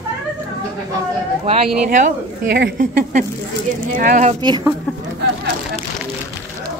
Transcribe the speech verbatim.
Wow, you need help? Here. I'll help you.